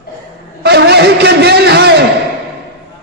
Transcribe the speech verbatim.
वही के देन है।